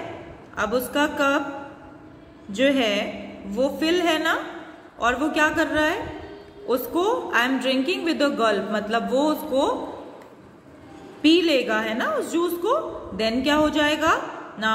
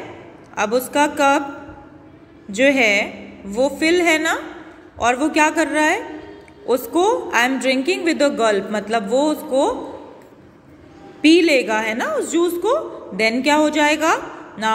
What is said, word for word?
अब उसका कप जो है वो फिल है ना, और वो क्या कर रहा है, उसको I am drinking with a गल्प, मतलब वो उसको पी लेगा, है ना, उस जूस को। देन क्या हो जाएगा,